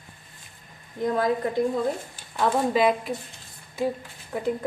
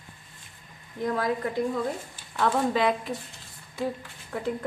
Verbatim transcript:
ये हमारी कटिंग हो गई। अब हम बैक की, की कटिंग